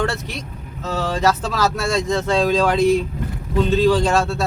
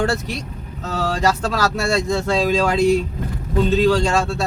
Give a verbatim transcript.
एवढंच की जास्त पण आत नाही जायचं, जसं येवलेवाडी कुंद्री वगैरे तर